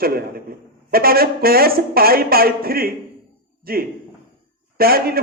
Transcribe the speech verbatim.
चलो यहां देखिए, बता दो cos pi by three G tan